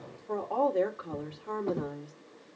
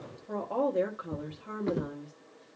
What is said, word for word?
for all their colors harmonize.